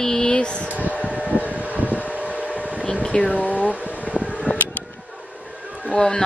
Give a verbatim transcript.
Please. Thank you. Wow,